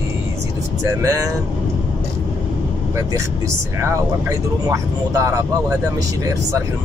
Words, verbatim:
يزيدوا في الثمن، بدا يخبيو السلعه وبقى يديروا واحد المضاربه، وهذا ماشي غير في صالح